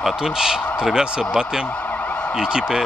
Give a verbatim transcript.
Atunci trebuia să batem echipe